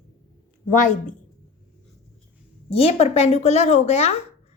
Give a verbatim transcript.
Y B. ये perpendicular हो गया